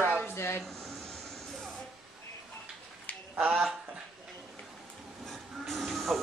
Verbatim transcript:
Brother's dead. Uh,